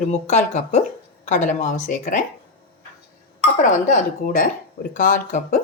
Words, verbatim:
ஒரு முக்கால் கப்பு கடலை மாவு சேர்க்குறேன். அப்புறம் வந்து அது கூட ஒரு கால் கப்பு